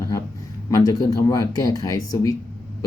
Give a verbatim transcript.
นะครับมันจะขึ้นคำว่าแก้ไขสวิตช์เ